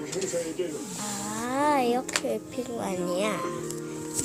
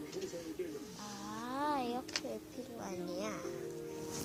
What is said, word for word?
아, 이렇게 핀 거 아니야?